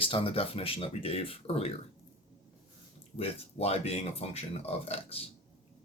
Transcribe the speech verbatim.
based on the definition that we gave earlier, with y being a function of x.